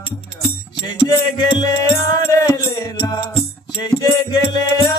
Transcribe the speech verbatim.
সেই যে গেলে আর এলে না, সেই যে গেলে